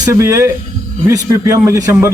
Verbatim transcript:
C B ए वीस P P M म्हणजे शंभर